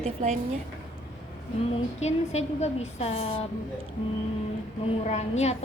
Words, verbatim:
Tips lainnya? Mungkin saya juga bisa mm, mengurangi atau